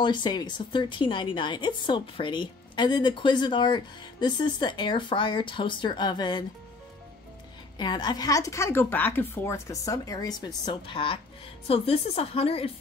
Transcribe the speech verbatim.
savings, so thirteen ninety-nine. It's so pretty. And then the Cuisinart, this is the air fryer toaster oven. And I've had to kind of go back and forth because some areas have been so packed. So this is one hundred